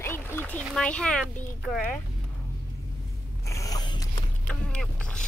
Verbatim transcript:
I'm eating my hamburger.